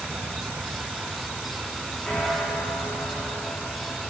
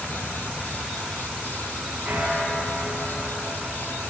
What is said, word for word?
(no speech)